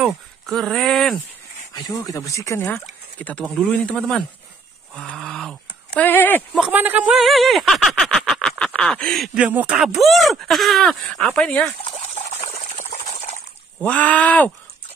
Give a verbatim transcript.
Wow, keren. Ayo kita bersihkan ya. Kita tuang dulu ini teman-teman. Wow. Hei, mau kemana kamu? Hei, dia mau kabur. Apa ini ya? Wow,